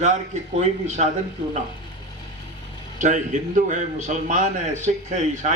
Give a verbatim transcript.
रोजगार के कोई भी साधन क्यों ना हो, चाहे हिंदू है, मुसलमान है, सिख है, ईसाई